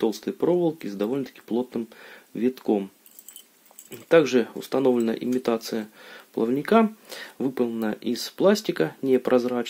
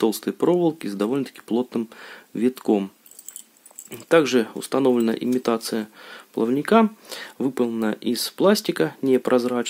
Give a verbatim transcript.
толстой проволоки с довольно-таки плотным витком. Также установлена имитация плавника, выполнена из пластика непрозрачного.